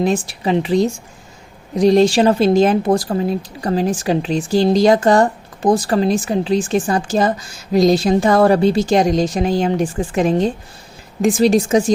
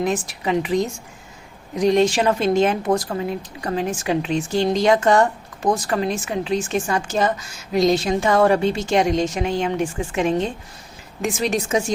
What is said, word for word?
Communist countries, relation of India and post communist countries, कि India का post communist countries के साथ क्या रिलेशन था और अभी भी क्या रिलेशन है, ये हम डिस्कस करेंगे. This we discuss